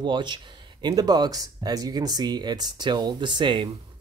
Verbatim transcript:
watch. In the box, as you can see, it's still the same.